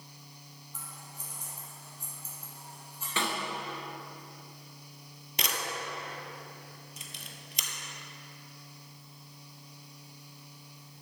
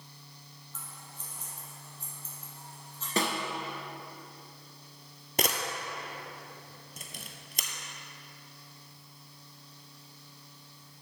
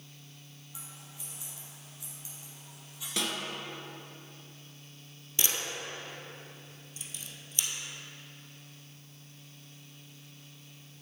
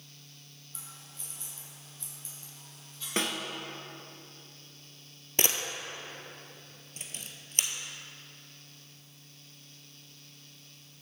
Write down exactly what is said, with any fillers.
(no speech)